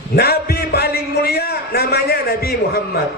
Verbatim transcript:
Nabi paling mulia namanya Nabi Muhammad.